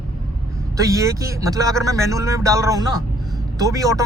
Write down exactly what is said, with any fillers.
तो ये कि मतलब अगर मैं मैनुअल में भी डाल रहा हूँ ना तो भी ऑटो